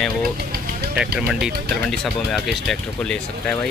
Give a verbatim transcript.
वो ट्रैक्टर मंडी तलवंडी साबो में आके इस ट्रैक्टर को ले सकता है भाई।